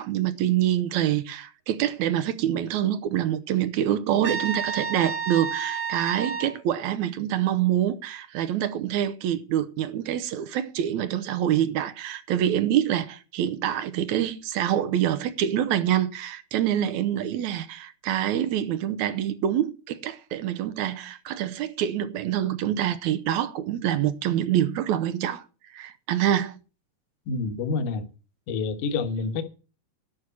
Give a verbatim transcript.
Nhưng mà tuy nhiên thì cái cách để mà phát triển bản thân nó cũng là một trong những cái yếu tố để chúng ta có thể đạt được cái kết quả mà chúng ta mong muốn, là chúng ta cũng theo kịp được những cái sự phát triển ở trong xã hội hiện đại. Tại vì em biết là hiện tại thì cái xã hội bây giờ phát triển rất là nhanh, cho nên là em nghĩ là cái việc mà chúng ta đi đúng cái cách để mà chúng ta có thể phát triển được bản thân của chúng ta thì đó cũng là một trong những điều rất là quan trọng anh ha. Ừ, đúng rồi nè, thì chỉ cần mình phát